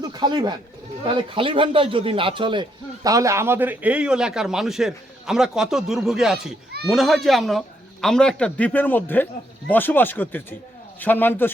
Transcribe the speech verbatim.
কিন্তু খালি ভ্যান, তাহলে খালি ভ্যানটাই যদি না চলে তাহলে আমাদের এই এলাকার মানুষের আমরা কত দুর্ভোগে আছি। মনে হয় যে আমরা আমরা একটা দ্বীপের মধ্যে বসবাস করতেছি। সম্মানিত